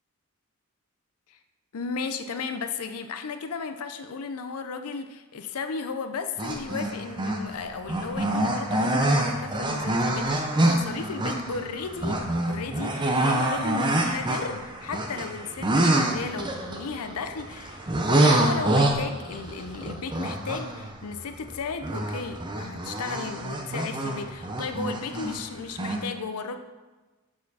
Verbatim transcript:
ماشي تمام، بس يبقى احنا كده ما ينفعش نقول ان هو الراجل السوي هو بس اللي يوافق انه، او اللي هو يدي مراته اكتر من كافة مصاريف البيت. لا، مصاريف البيت اوريدي اوريدي الراجل معتبر، حتى لو الست شغاله وليها دخل، هو لو محتاج ال- ال- البيت محتاج ان الست تساعد، اوكي هتشتغل وتساعد في البيت. طيب هو البيت مش مش محتاج، وهو الراجل